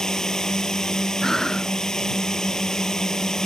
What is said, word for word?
(no speech)